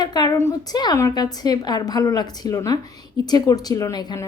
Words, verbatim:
তার কারণ হচ্ছে আমার কাছে আর ভালো লাগছিল না, ইচ্ছে করছিল না এখানে